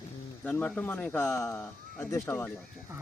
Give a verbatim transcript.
దాన్ని బట్టి మనం ఇక అడ్జస్ట్ అవ్వాలి.